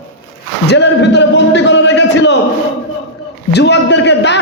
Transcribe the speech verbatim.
জেলের ভিতরে বন্দী করে রেখেছিল, যুবকদেরকে